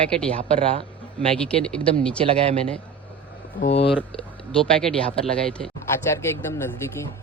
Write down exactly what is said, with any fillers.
Packet यहाँ पर रहा, मैगी के एकदम नीचे लगाया मैंने, और दो पैकेट यहाँ पर लगाए थे, आचार के एकदम नज़दीकी।